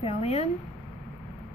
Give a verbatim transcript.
fill in.